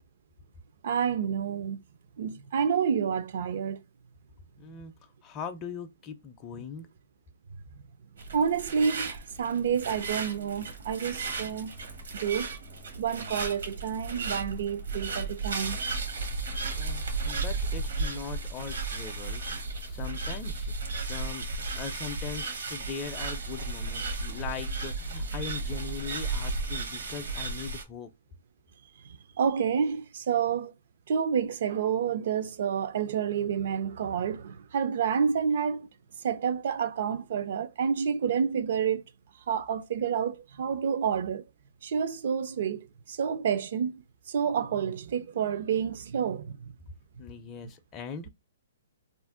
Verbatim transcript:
I know. I know you are tired. Mm, how do you keep going? Honestly, some days I don't know. I just uh, do one call at a time, one deep breath at a time. Uh, but it's not all travel. Sometimes, some uh, sometimes there are good moments. Like uh, I am genuinely asking because I need hope. Okay, so two weeks ago, this uh, elderly woman called. Her grandson had set up the account for her, and she couldn't figure it how, uh, figure out how to order. She was so sweet, so patient, so apologetic for being slow. Yes, and